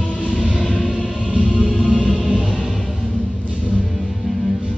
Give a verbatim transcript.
(no speech)